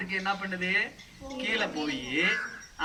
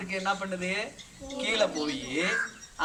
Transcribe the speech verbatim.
என்ன பண்ணுது, கீழே போய்